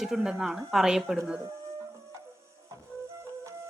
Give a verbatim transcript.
ിട്ടുണ്ടെന്നാണ് പറയപ്പെടുന്നത്.